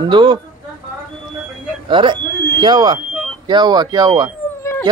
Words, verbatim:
नंदू, अरे क्या हुआ क्या हुआ क्या हुआ?